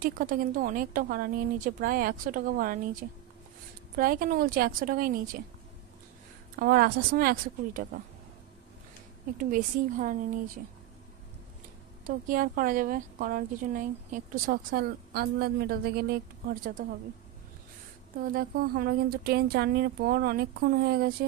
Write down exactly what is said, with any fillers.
ঠিক কথা, কিন্তু অনেকটা ভাড়া নিয়ে নিয়েছে, প্রায় একশো টাকা ভাড়া নিয়েছে। প্রায় কেন বলছি, একশো টাকাই নিয়েছে। আবার আসার সময় একশো কুড়ি টাকা, একটু বেশিই ভাড়া নিয়ে নিয়েছে। তো কি আর করা যাবে, করার কিছু নাই। একটু শখসাল আহ্লাদ মেটাতে গেলে একটু খরচা তো হবে। তো দেখো আমরা কিন্তু ট্রেন জার্নির পর অনেকক্ষণ হয়ে গেছে।